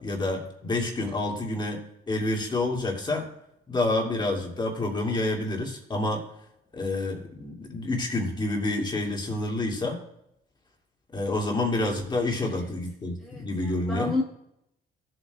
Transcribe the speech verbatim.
ya da beş gün altı güne elverişli olacaksa daha birazcık daha programı yayabiliriz. Ama üç gün gibi bir şeyle sınırlıysa e, o zaman birazcık daha iş odaklı gibi görünüyor.